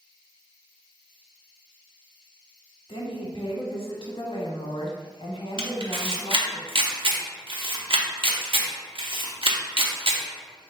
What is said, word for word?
Then he paid a visit to the landlord and handed down justice.